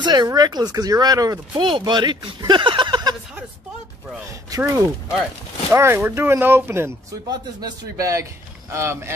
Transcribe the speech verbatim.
I'm saying reckless because you're right over the pool, buddy. It's hot as fuck, bro. True. All right. All right, we're doing the opening. So we bought this mystery bag. Um,